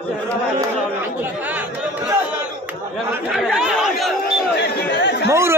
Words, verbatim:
Mauro